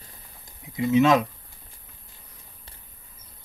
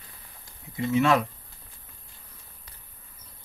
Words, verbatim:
criminal.